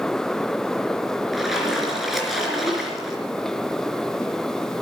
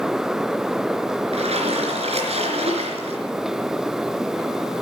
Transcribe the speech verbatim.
(no speech)